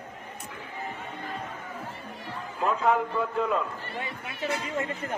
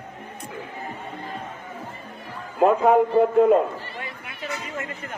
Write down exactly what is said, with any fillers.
মশাল প্রজ্বলন।